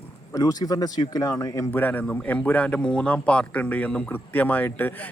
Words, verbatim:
ലൂസിഫറിൻ്റെ സ്യൂക്കിലാണ് എമ്പുരാൻ എന്നും എമ്പുരാൻ്റെ മൂന്നാം പാർട്ട് ഉണ്ട് എന്നും കൃത്യമായിട്ട്